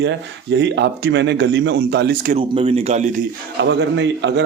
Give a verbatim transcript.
है, यही आपकी मैंने गली में उनतालीस के रूप में भी निकाली थी। अब अगर नहीं अगर